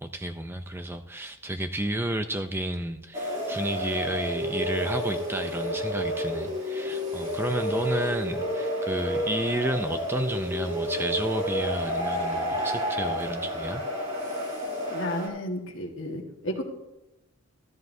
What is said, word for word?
어떻게 보면. 그래서 되게 비효율적인 분위기의 일을 하고 있다 이런 생각이 드네. 어, 그러면 너는 그 일은 어떤 종류야? 뭐 제조업이야 아니면 뭐 소프트웨어 이런 쪽이야? 나는 그 외국